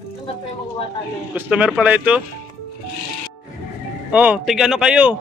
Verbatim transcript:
Customer pala ito. Oh, tig ano kayo?